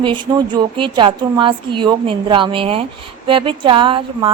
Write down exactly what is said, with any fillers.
विष्णु जो कि चातुर्मास की योग निंद्रा में है, वह भी चार मास